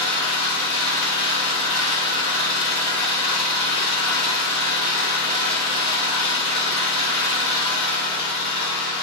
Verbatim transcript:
(no speech)